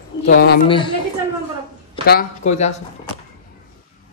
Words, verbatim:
तो हमने का कोई जा